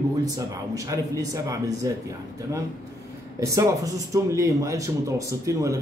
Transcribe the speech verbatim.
بيقول سبعه ومش عارف ليه سبعه بالذات يعني. تمام. السبع فصوص توم ليه ما قالش متوسطين ولا